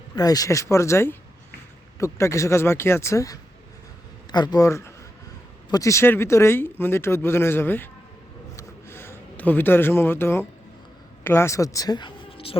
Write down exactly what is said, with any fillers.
প্রায় শেষ পর্যায়ে, টুকটাক কিছু কাজ বাকি আছে। তারপর পঁচিশের ভিতরেই মন্দিরটা উদ্বোধন হয়ে যাবে। তো ভিতরে সম্ভবত ক্লাস হচ্ছে।